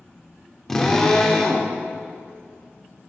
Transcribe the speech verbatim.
(no speech)